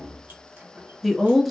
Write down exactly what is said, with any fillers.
The old